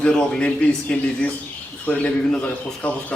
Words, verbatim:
রোগ lumpy skin disease, শরীরে বিভিন্ন জায়গায় ফোসকা ফোসকা